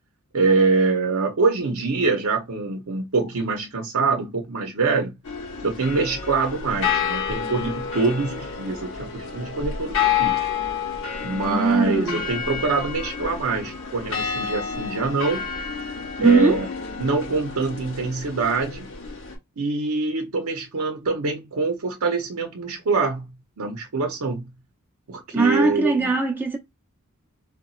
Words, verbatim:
Eh, hoje em dia, já com com um pouquinho mais cansado, um pouco mais velho, eu tenho mesclado mais, eu não tenho corrido todos os dias, eu tinha costume de correr todos os dias. Mas Hum. eu tenho procurado mesclar mais, correndo assim dia sim, dia não, Uhum. eh, não com tanta intensidade, e tô mesclando também com fortalecimento muscular, na musculação, Ah, que porque legal. E que exer